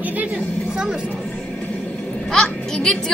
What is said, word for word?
Edit Samsung. Ah, edit